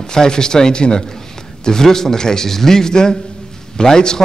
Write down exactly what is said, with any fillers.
vijf vers tweeëntwintig. De vrucht van de geest is liefde, blijdschap.